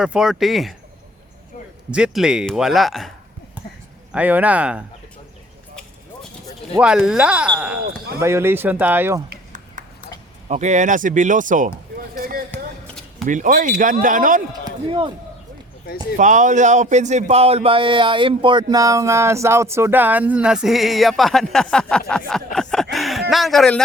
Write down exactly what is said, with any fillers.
forty. Jitli, wala. Ayun na. Wala. Violation tayo. Okay, na si Biloso. Bil Oy, ganda nun. Foul, uh, offensive foul by uh, import ng uh, South Sudan na si Japan. Nang Karel na.